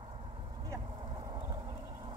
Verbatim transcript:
Via.